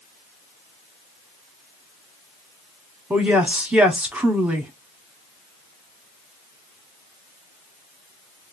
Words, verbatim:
Oh yes, yes, cruelly.